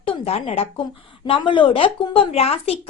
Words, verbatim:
மட்டும் தான் நடக்கும். நம்மளோட கும்பம் ராசி